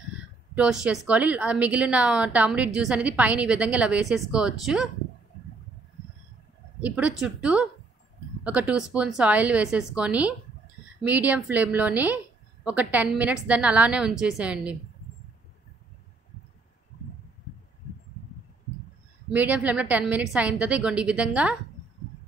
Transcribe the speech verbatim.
Toast చేసుకోవాలి. మిగిలిన turmeric juice అనేది పైన ఈ విధంగా ఇలా వేసేసుకోవచ్చు. ఇప్పుడు చుట్టూ ఒక టూ స్పూన్స్ ఆయిల్ వేసేసుకొని మీడియం ఫ్లేమ్లోనే ఒక టెన్ మినిట్స్ దాన్ని అలానే ఉంచేసేయండి. మీడియం ఫ్లేమ్లో టెన్ మినిట్స్ అయిన తర్వాత ఇగోండి ఈ విధంగా